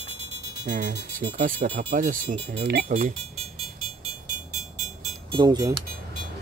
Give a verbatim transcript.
예, 지금 가스가 다 빠졌습니다. 여기, 여기. 구동전.